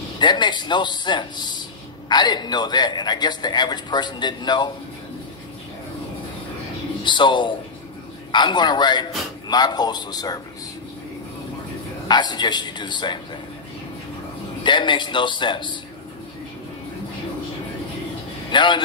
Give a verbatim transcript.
That makes no sense. I didn't know that, and I guess the average person didn't know. So I'm going to write my postal service. I suggest you do the same thing. That makes no sense. Not only